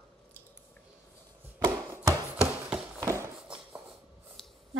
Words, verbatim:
(no speech)